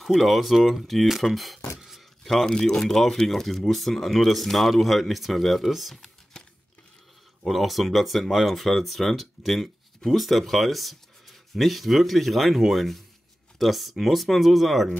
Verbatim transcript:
cool aus, so die fünf Karten, die oben drauf liegen auf diesen Boostern, nur dass Nadu halt nichts mehr wert ist. Und auch so ein Bloodstained Maya und Flooded Strand. Den Boosterpreis nicht wirklich reinholen. Das muss man so sagen.